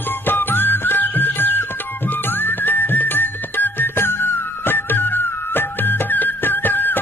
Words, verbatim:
(no speech)